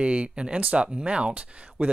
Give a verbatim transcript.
a, an end stop mount with a